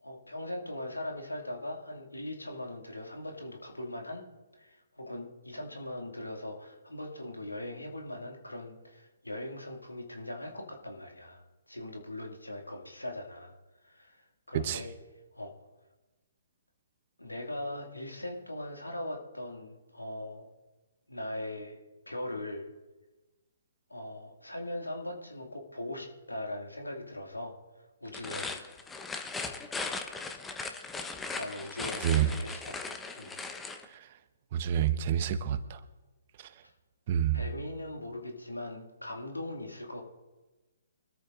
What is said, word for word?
어, 평생 동안 사람이 살다가 한 일, 이천만 원 들여서 한 번 정도 가볼 만한, 혹은 이, 삼천만 원 들여서 한 번 정도 여행해볼 만한 그런 여행 상품이 등장할 것 같단 말이야. 지금도 물론 있지만 그건 비싸잖아. 그치. 근데 어, 내가 일생 동안 살아왔던 어, 나의 별을 어, 살면서 한 번쯤은 꼭 보고 싶다라는 생각이 들어서 우주에 가면 음, 우주여행 재밌을 것 같다. 음, 재미는 모르겠지만 감동은 있을 것